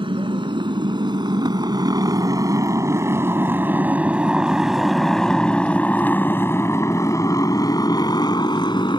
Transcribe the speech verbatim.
(no speech)